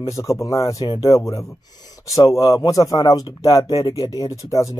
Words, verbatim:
miss a couple lines here and there, whatever. So uh, once I found out I was diabetic at the end of two thousand